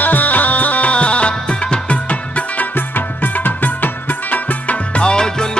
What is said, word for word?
او جون